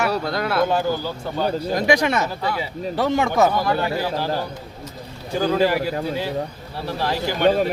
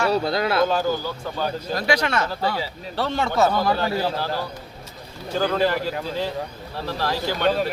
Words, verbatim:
ಕೋಲಾರ ಲೋಕಸಭಾ ಜನತೆಗೆ ಚಿರಋಣಿ ಆಗಿರ್ತೀನಿ. ನನ್ನನ್ನು ಆಯ್ಕೆ ಮಾಡಿದ